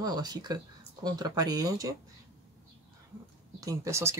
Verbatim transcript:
Ela fica contra a parede. Tem pessoas que